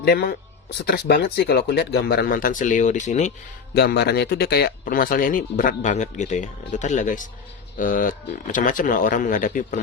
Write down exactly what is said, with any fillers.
Dia emang stres banget sih kalau aku lihat gambaran mantan si Leo di sini. Gambarannya itu dia kayak permasalahannya ini berat banget gitu ya. Itu tadi lah guys, e, macam-macam lah orang menghadapi